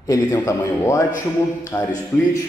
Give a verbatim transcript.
Ele tem um tamanho ótimo, área split,